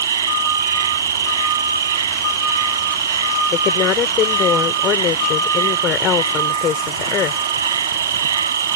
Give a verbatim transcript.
They could not have been born or nurtured anywhere else on the face of the earth.